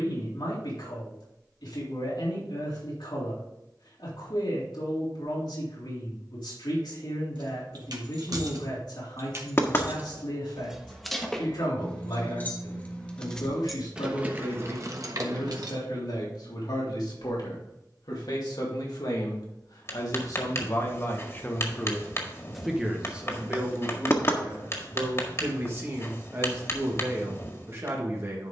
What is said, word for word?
Green might be called, if it were any earthly colour, a queer, dull, bronzy green, with streaks here and there of the original red to heighten the ghastly effect. She trembled like an aspen, and though she struggled bravely, I noticed that her legs would hardly support her. Her face suddenly flamed, as if some divine light shone through it. Figures of baleful gloom, though dimly seen, as through a veil, a shadowy veil,